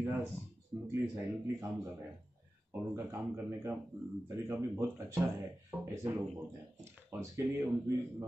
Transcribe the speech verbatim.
smoothly silently काम कर रहे हैं और उनका काम करने का तरीका भी बहुत अच्छा है, ऐसे लोग होते हैं और इसके लिए उनकी